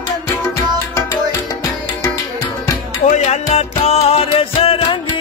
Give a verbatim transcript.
ओ अल्लाह तारे सरंग